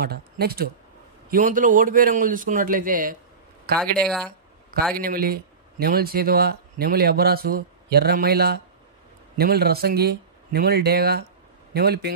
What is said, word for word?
అన్నమాట. నెక్స్ట్ ఈ వంతులో ఓడిపోయే రంగులు చూసుకున్నట్లయితే కాకిడేగ, కాకినెమిలి, నెమలి చేతువ, నెమలి అబరాసు, ఎర్రమైల, నెమలి రసంగి, నెమలి డేగ, నెమలి పింగ